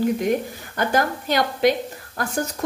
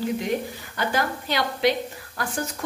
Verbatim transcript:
घेते. आता हे आप्पे असंच